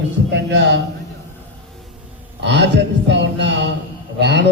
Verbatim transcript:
విస్తృతంగా ఆచరిస్తా ఉన్న రాను